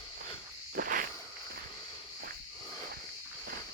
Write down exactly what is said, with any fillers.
(no speech)